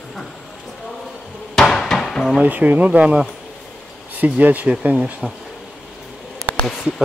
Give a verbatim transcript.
Она еще и, ну да, она сидячая, конечно.